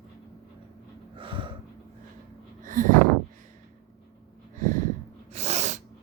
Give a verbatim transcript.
(no speech)